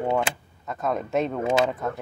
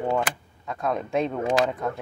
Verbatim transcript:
water. I call it baby water because